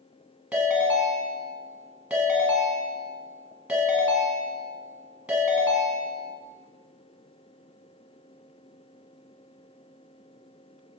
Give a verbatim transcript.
(no speech)